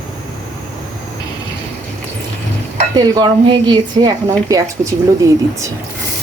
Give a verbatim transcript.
তেল গরম হয়ে গিয়েছে, এখন আমি পেঁয়াজ কুচিগুলো দিয়ে দিচ্ছি।